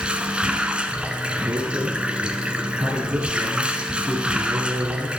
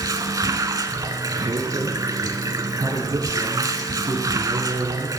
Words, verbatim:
How this one